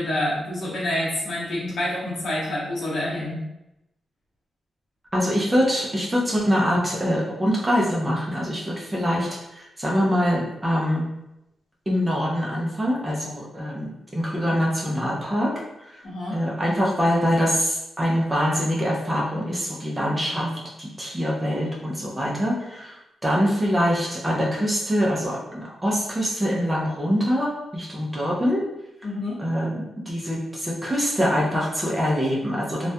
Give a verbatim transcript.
Oder du so, wenn er jetzt meinetwegen drei Wochen Zeit hat, wo soll er hin? Also ich würde ich würde so 'ne Art, äh, Rundreise machen. Also, ich würde vielleicht, sagen wir mal, ähm, im Norden anfangen, also, ähm, im Krüger-Nationalpark. Aha. Äh, einfach weil weil das eine wahnsinnige Erfahrung ist, so die Landschaft, die Tierwelt und so weiter. Dann vielleicht an der Küste, also an der Ostküste entlang runter Richtung Durban, Mhm. ähm, diese diese Küste einfach zu erleben. Also, da